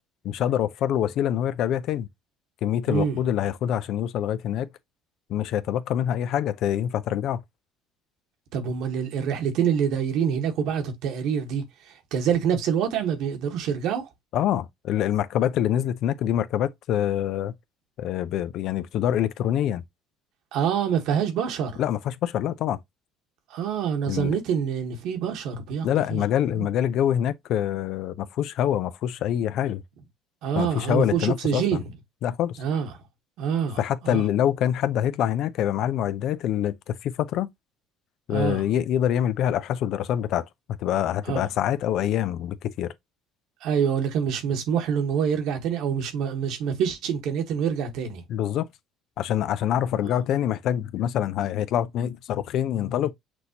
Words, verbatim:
مش هقدر اوفر له وسيله ان هو يرجع بيها تاني. كميه الوقود امم اللي هياخدها عشان يوصل لغايه هناك مش هيتبقى منها اي حاجه ت- ينفع ترجعه. طب امال ال- الرحلتين اللي دايرين هناك وبعتوا التقارير دي كذلك نفس الوضع، ما بيقدروش يرجعوا؟ اه ال- المركبات اللي نزلت هناك دي مركبات آه آه ب- ب- يعني بتدار الكترونيا. اه، ما فيهاش بشر. لا ما فيهاش بشر، لا طبعا. اه، انا ال- ظنيت ان ان في بشر لا بياخدوا لا فيها. المجال المجال الجوي هناك آه ما فيهوش هواء، ما فيهوش اي حاجه. ما اه فيش اه، ما هواء فيهوش للتنفس اصلا. اكسجين. لا خالص. اه اه فحتى ال- اه لو كان حد هيطلع هناك هيبقى معاه المعدات اللي تكفيه فتره آه، اه ي- يقدر يعمل بيها الابحاث والدراسات بتاعته. هتبقى هتبقى اه. ساعات او ايام بالكتير. ايوه، لكن مش مسموح له ان هو يرجع تاني، او مش ما مش ما فيش امكانيات انه يرجع تاني. بالظبط. عشان عشان اعرف ارجعه اه تاني محتاج مثلا هي- هيطلعوا اتنين صاروخين ينطلق